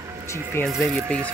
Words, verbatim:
G-Fans, maybe a base